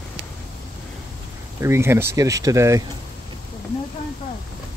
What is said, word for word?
They're being kind of skittish today. There's no time for us.